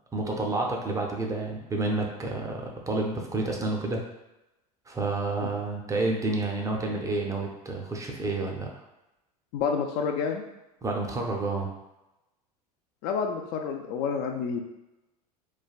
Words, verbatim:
متطلعاتك اللي بعد كده يعني، بما انك آه، طالب في كلية اسنان وكده. فانت ايه الدنيا يعني، ناوي تعمل ايه، ناوي تخش في ايه ولا؟ بعد ما اتخرج يعني. بعد ما تتخرج اه. لا، بعد ما اتخرج اولا عندي